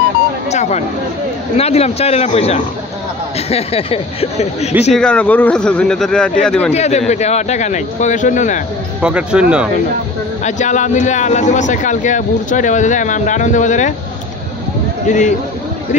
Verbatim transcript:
চাপান না দিলাম চাইলে না পয়সা বিশের কারণে গরু বেচা শূন্য তো টিয়া দিবেন টিয়া দেব বেটা হ্যাঁ টাকা নাই পকেট শূন্য না পকেট শূন্য আচ্ছা আলহামদুলিল্লাহ আল্লাহ দিবসে কালকে ভোর ছয়টা বাজে যাই আমরা আনন্দ বাজারে যদি